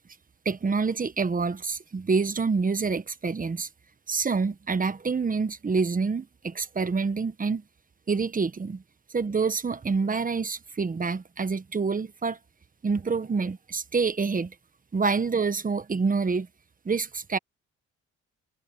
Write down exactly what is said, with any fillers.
Technology evolves based on user experience. So, adapting means listening, experimenting, and irritating. So, those who embrace feedback as a tool for improvement stay ahead, while those who ignore it risk